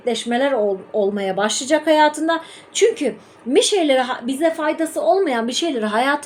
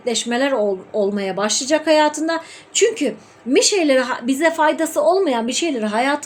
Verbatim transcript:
leşmeler ol, olmaya başlayacak hayatında. Çünkü bir şeyleri bize faydası olmayan bir şeyleri hayatımızda